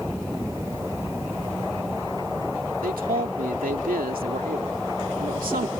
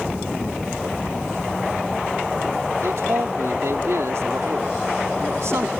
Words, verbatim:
It's hard when they do this. Some